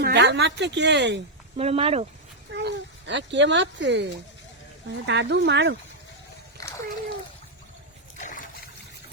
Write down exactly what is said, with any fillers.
জাল মারছে কে? মারো। কে মারছে? দাদু মারো।